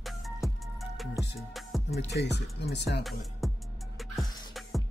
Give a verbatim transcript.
Let me see. Let me taste it. Let me sample it.